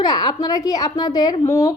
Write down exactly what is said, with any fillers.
আপনারা কি আপনাদের মুখ